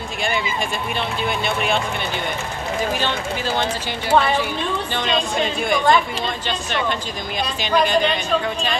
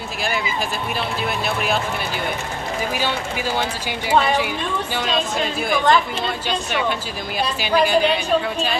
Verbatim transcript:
together, because if we don't do it, nobody else is going to do it. If we don't be the ones to change our country, no one else is going to do it. So if we want justice in our country, then we have to stand together and protest.